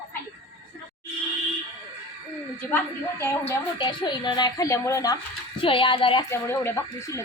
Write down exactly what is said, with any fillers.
म्हणजे भाकरी होत्या एवढ्या मोठ्या शेळीनं नाही खाल्ल्यामुळं ना, शेळी आजारी असल्यामुळे एवढ्या भाकरी शिल्लक